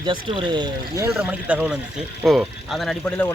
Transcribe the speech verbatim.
Just ஒரு ஏழரை மணிக்கு தகவல் வந்துச்சு. அதன் அடிப்படையில்